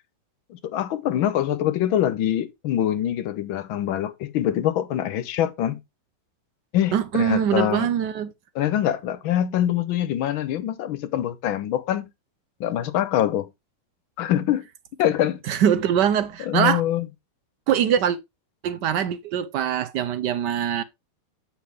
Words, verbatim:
So, aku pernah kok suatu ketika tuh lagi sembunyi gitu di belakang balok, eh, tiba-tiba kok kena headshot kan. Eh, Heeh, ternyata bener banget. ternyata nggak nggak kelihatan tuh musuhnya di mana, dia masa bisa tembus tembok kan nggak masuk akal tuh. Iya kan? Betul banget. Malah Aduh. aku inget paling parah di itu pas zaman-zaman